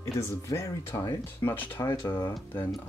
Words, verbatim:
It is very tight, much tighter than